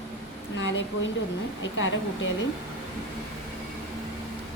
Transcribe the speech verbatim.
നാല് പോയിൻറ്റ് ഒന്ന് അതിൽ അര കൂട്ടിയാൽ